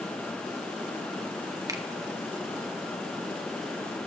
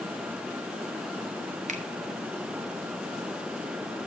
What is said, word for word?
(no speech)